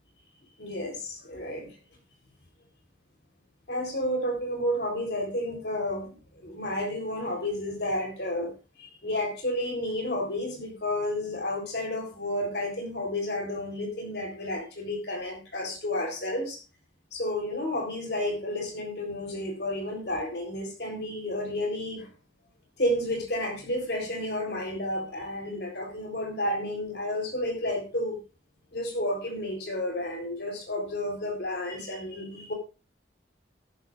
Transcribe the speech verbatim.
Yes, right. And so, talking about hobbies, I think uh, my view on hobbies is that uh, we actually need hobbies because outside of work, I think hobbies are the only thing that will actually connect us to ourselves. So, you know, hobbies like listening to music or even gardening, this can be a really things which can actually freshen your mind up. And talking about gardening, I also like like to just walk in nature and just observe the plants and